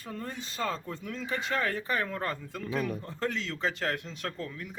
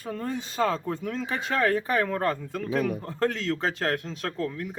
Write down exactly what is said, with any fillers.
Ну він шаг ось, ну він качає, яка йому різниця? Ну, ну ти олію качаєш іншаком, він